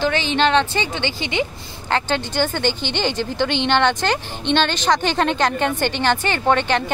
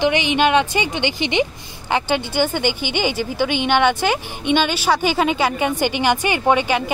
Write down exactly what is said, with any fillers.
ভিতরে ইনার আছে, একটু দেখিয়ে দিই, একটা ডিটেলসে দেখিয়ে দিই। এই যে ভিতরে ইনার আছে, ইনারের সাথে এখানে ক্যান ক্যান সেটিং আছে, এরপরে ক্যান